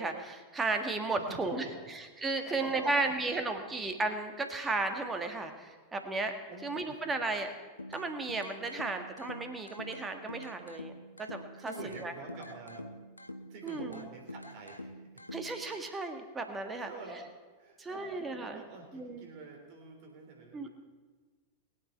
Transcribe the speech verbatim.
ค่ะ ทานทีหมดถุง คือ คือในบ้านมีขนมกี่อันก็ทานให้หมดเลยค่ะ แบบเนี้ย คือไม่รู้เป็นอะไรอะ ถ้ามันมีอะมันได้ทาน แต่ถ้ามันไม่มีก็ไม่ได้ทาน ก็ไม่ทานเลย ก็จะ ถถ้าซืุ้อมณอย่างา น้อยกลับมาที่อคืุณบอกว่าเน้ม นสะใจ ใช่ ๆ ๆ ๆ แบบนั้นเลยคเ่ะ ออ ใช่เลยค่ะ แล้ว เออ อืม กิน กินไปเลย ตู้ม ๆ ไม่เสร็จไปเลอืม ย